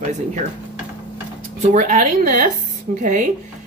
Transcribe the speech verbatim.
here. So we're adding this, okay?